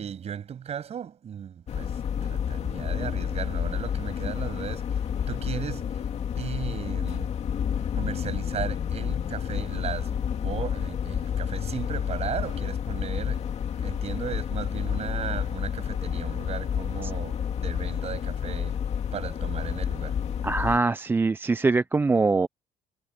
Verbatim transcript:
Y yo en tu caso, pues trataría de arriesgarme. Ahora lo que me queda la duda es, ¿tú quieres eh, comercializar el café, las, o el café sin preparar, o quieres poner, entiendo, es más bien una, una cafetería, un lugar como de venta de café para tomar en el lugar? Ajá, sí, sí sería como